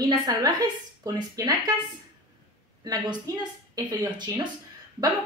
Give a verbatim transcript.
Gallinas salvajes con espinacas, langostinos y fideos chinos. Vamos